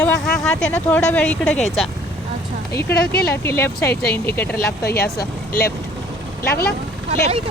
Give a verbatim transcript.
तेव्हा हा हात आहे ना थोडा वेळ इकडे घ्यायचा. अच्छा. इकडे केला की लेफ्ट साईडचा इंडिकेटर लागतं. हे असं लेफ्ट लागला लेफ्ट